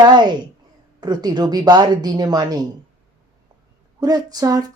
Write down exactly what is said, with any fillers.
প্রতি রবিবার দিনে মানে ওরা চার